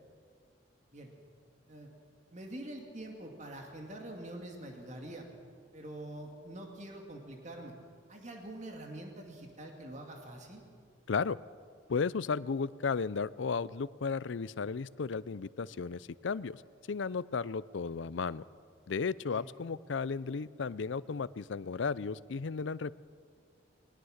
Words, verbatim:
Bien, uh, medir el tiempo para agendar reuniones me ayudaría, pero no quiero complicarme. ¿Hay alguna herramienta digital que lo haga fácil? Claro, puedes usar Google Calendar o Outlook para revisar el historial de invitaciones y cambios, sin anotarlo todo a mano. De hecho, apps Bien, como Calendly también automatizan horarios y generan